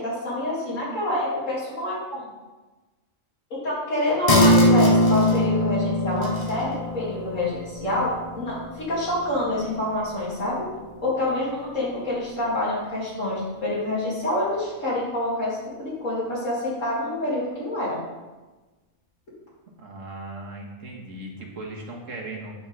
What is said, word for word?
E assim, naquela época isso não era comum. Então, querendo ou não acessar o período regencial, uma série do período regencial, não, fica chocando as informações, sabe? Porque ao mesmo tempo que eles trabalham questões do período regencial, eles querem colocar esse tipo de coisa para ser aceitado num período que não era. Ah, entendi. Tipo, eles estão querendo